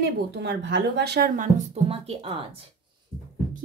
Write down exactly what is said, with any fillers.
নেব তোমার ভালোবাসার মানুষ তোমাকে আজ